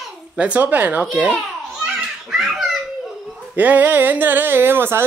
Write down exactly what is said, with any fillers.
Let's open. Okay. Yeah, yeah, Endra, hey,